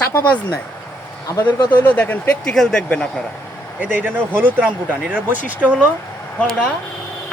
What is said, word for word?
চাপাবাজ নাই। আমাদের কথা হলো দেখেন প্র্যাকটিক্যাল দেখবেন আপনারা। এই যে এটা হলুদ রামবুটান, এটার বৈশিষ্ট্য হলো ফলটা